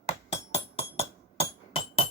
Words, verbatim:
(no speech)